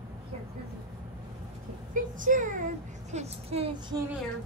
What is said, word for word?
Take a picture. Take a picture.